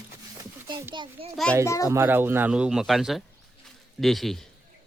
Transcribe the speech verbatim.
અમારા આવું નાનું એવું મકાન છે દેશી